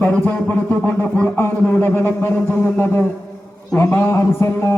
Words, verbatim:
പരിചയപ്പെടുത്തിക്കൊണ്ട് ഖുർആനിലൂടെ വിളംബരം ചെയ്യുന്നത് വമാ അർസൽനാ